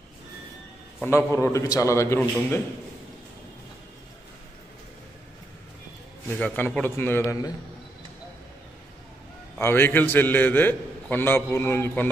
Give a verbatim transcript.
కొండాపూర్ రోడ్డుకి చాలా దగ్గర ఉంటుంది. మీకు కనపడుతుంది కదండి, ఆ వెహికల్స్ వెళ్ళేదే కొండాపూర్ నుంచి కొండ